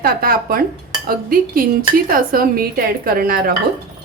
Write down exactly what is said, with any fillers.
आता आपण अगदी किंचित असं मीठ ॲड करणार आहोत.